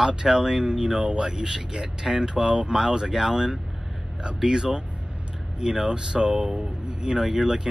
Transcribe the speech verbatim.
I'm telling, you know, what, you should get ten, twelve miles a gallon of diesel, you know, so, you know, you're looking